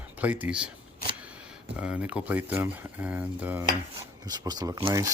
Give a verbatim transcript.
plate these, uh, nickel plate them, and uh, they're supposed to look nice.